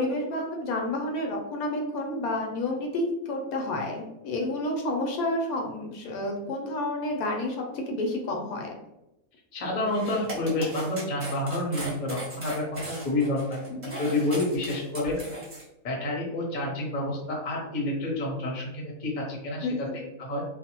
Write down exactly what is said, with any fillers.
পরিবেশ বান্ধব যানবাহনের রক্ষণাবেক্ষণ বা নিয়ম নীতি করতে হয়, এগুলো সমস্যার সম স কোন ধরনের গাড়ি সবথেকে বেশি কম হয়? সাধারণত পরিবেশ বান্ধব যানবাহন নিয়মিত রক্ষণাবেক্ষণটা খুবই দরকার। যদি বলি বিশেষ করে ব্যাটারি ও চার্জিং ব্যবস্থা আর ইলেকট্রিক যন্ত্রাংশ কিনা ঠিক আছে কিনা হুম, সেটা হুম। দেখতে হয়।